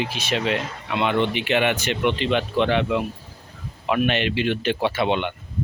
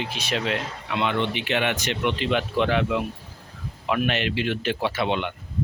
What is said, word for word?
হিসেবে আমার অধিকার আছে প্রতিবাদ করা এবং অন্যায়ের বিরুদ্ধে কথা বলার।